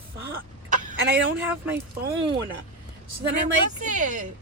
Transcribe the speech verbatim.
fuck? And I don't have my phone. So then Where I'm like, was it?